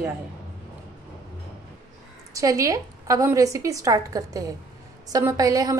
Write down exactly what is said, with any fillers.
किया है। चलिए अब हम रेसिपी स्टार्ट करते हैं। सब में पहले हम